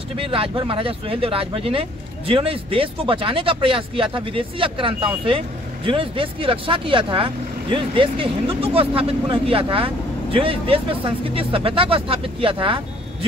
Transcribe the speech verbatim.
राष्ट्रवीर राजभर महाराजा सुहेलदेव राजभर जी ने, जिन्होंने इस देश को बचाने का प्रयास किया था विदेशी आक्रांताओं से, जिन्होंने इस देश की रक्षा किया था, जिन्होंने इस देश के हिंदुत्व को स्थापित पुनः किया था, जिन्होंने इस देश में संस्कृति सभ्यता को स्थापित किया था,